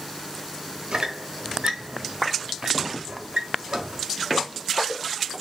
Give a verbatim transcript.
(no speech)